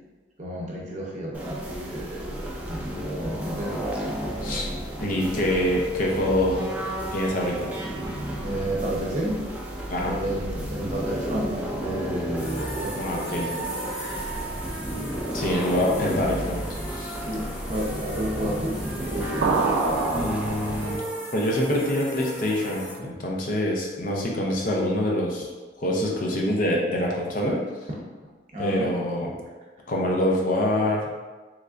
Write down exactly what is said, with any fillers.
Como principio ¿Y qué, qué juego tienes ahorita? Eh, ¿Para P C? Ajá. Battlefront. Ah, ok. Sí, el juego es Battlefront. Pues yo siempre he tenido PlayStation, entonces no sé si conoces alguno de los juegos exclusivos de, de la consola, pero como el God of War,